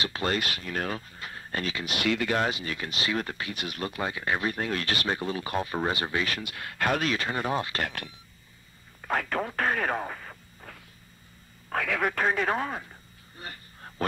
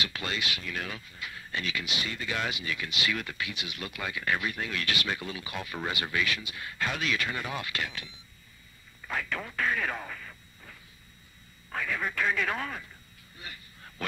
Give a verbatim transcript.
to place, you know, and you can see the guys and you can see what the pizzas look like and everything, or you just make a little call for reservations. How do you turn it off, Captain? I don't turn it off. I never turned it on.